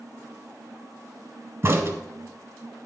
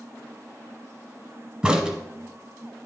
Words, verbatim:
(no speech)